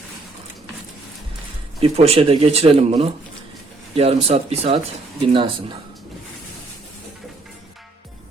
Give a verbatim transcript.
Bir poşete geçirelim bunu. Yarım saat, bir saat dinlensin.